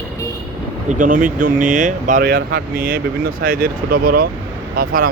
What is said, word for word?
economic zone নিয়ে বারোয়ার হাট নিয়ে বিভিন্ন সাইজের ছোট বড় অফার